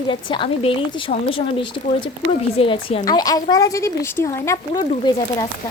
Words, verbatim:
যাচ্ছে, আমি বেরিয়েছি সঙ্গে সঙ্গে বৃষ্টি পড়েছে, পুরো ভিজে গেছি আমি। আর একবেলা যদি বৃষ্টি হয় না পুরো ডুবে যাবে রাস্তা।